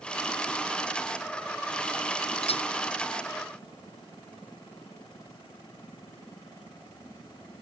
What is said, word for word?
(no speech)